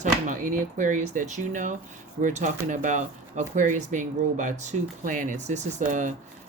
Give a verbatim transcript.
talking about any Aquarius that you know. We're talking about Aquarius being ruled by two planets. This is the